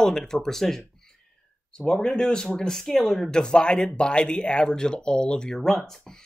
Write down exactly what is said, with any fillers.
element for precision. So what we're going to do is we're going to scale it or divide it by the average of all of your runs.